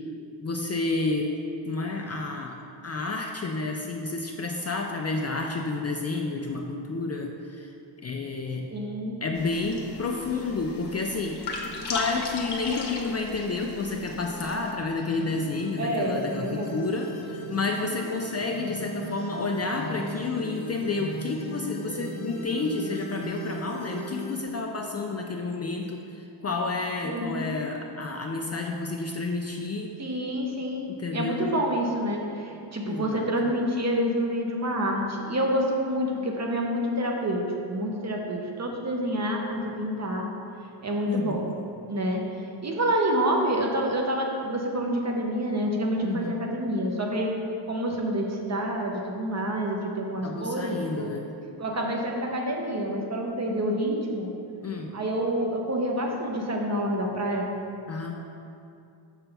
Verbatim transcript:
você, não é, a a arte, né, assim, você se expressar através da arte, do desenho, de uma cultura, é Sim. é bem profundo, porque, assim, claro que nem todo mundo vai entender o que você quer passar através daquele desenho, daquela daquela É, pintura, mas você consegue, de certa forma, olhar para aquilo e entender o que que você você entende, seja para bem ou para mal, né, o que que você estava passando naquele momento, qual é qual sim. é a a mensagem que você quis transmitir, Sim, sim. E é muito entendeu? bom isso, né. Tipo, você Uhum. transmitir, às vezes, no meio de uma arte. E eu gosto muito, porque pra mim é muito terapêutico, muito terapêutico. Tanto desenhar quanto pintar é muito bom, Uhum. né. E falando em hobby, eu estava eu estava você falando de academia, né, antigamente eu fazia Uhum. academia, só que aí, como eu mudei de cidade e tudo mais, enfrentei algumas Acabou coisas, saindo, né? eu acabei saindo da academia, mas pra não perder o ritmo, Hum. aí eu eu corria bastante, sabe, na orla da praia. Ah.